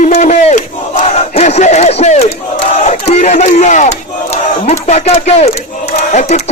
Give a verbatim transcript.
মানে হেসে হেসে তীরে লইয়া মুক্তাকাকে